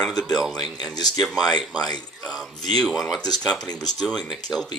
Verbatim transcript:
of the building and just give my my um, view on what this company was doing that killed people.